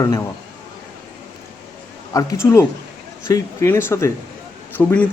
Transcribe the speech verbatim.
নেওয়া। আর কিছু লোক সেই ট্রেনের সাথে ছবি নিতে